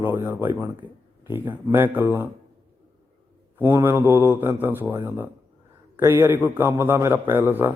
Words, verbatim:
ਲਓ ਯਾਰ ਬਾਈ ਬਣ ਕੇ, ਠੀਕ ਹੈ। ਮੈਂ ਇਕੱਲਾ, ਫੋਨ ਮੈਨੂੰ ਦੋ ਦੋ ਤਿੰਨ ਤਿੰਨ ਸੌ ਆ ਜਾਂਦਾ। ਕਈ ਵਾਰੀ ਕੋਈ ਕੰਮ ਦਾ ਮੇਰਾ ਪੈਲਸ ਆ,